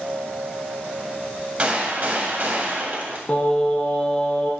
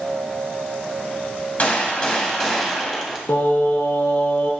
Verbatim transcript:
(no speech)